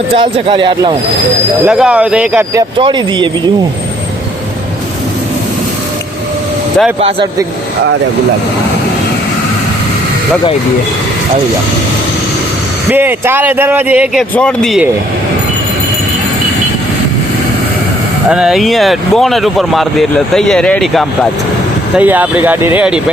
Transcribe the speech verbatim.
ચાલશે ખાલી આટલામાં લગાવે તો એકાદ ટેપ ચોડી દઈએ બીજું હું જાય પાછળથી અરે ગુલાબ લગાવી દઈએ આવી જા બે ચારે દરવાજે એક એક છોડ દઈએ અને અહીંયા બોનેટ ઉપર મારી દઈએ એટલે થઈ જાય રેડી કામકાજ થઈ જાય આપણી ગાડી રેડી